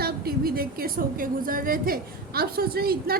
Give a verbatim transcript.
आप टीवी देख के सो के गुजर रहे थे, आप सोच रहे इतना